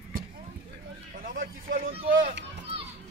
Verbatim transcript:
On envoie qu'il soit loin de toi.